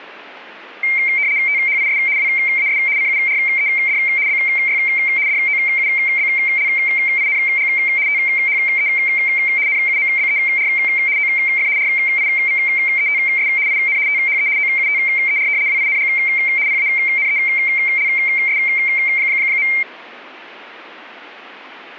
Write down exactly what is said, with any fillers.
(no speech)